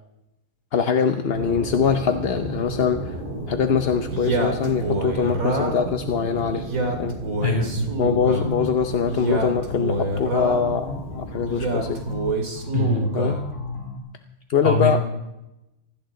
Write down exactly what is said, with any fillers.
على حاجة يعني ينسبوها لحد، يعني مثلا حاجات مثلا مش كويسة مثلا يحطوا ووتر مارك مثلا بتاعت يا ناس معينة عليها، يا فاهم؟ ما هو بوظ بوظ كده سمعتهم بالوتر يا مارك اللي طويرة حطوها حاجات مش يا كويسة. طويل فاهم؟ سلوكة. بيقول لك أو بقى